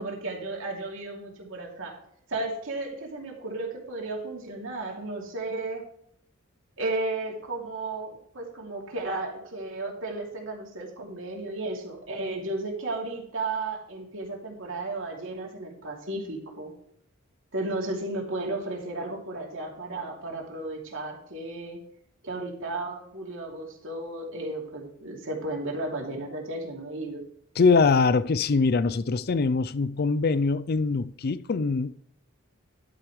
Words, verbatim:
porque ha, llo- ha llovido mucho por acá. ¿Sabes qué, qué se me ocurrió que podría funcionar? No sé, eh, como, pues como que, a- que hoteles tengan ustedes convenio y eso. Eh, yo sé que ahorita empieza temporada de ballenas en el Pacífico, entonces no sé si me pueden ofrecer algo por allá para, para aprovechar que, que ahorita julio, agosto, eh, pues, se pueden ver las ballenas de allá, yo no he ido. Claro que sí, mira, nosotros tenemos un convenio en Nuquí con